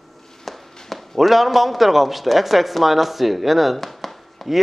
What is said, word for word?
원래 하는 방법대로 가봅시다. x, x 마이너스 일 얘는